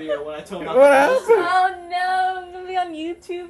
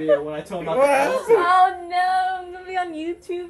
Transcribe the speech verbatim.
When I told him not to post it. Oh no, I'm gonna be on YouTube.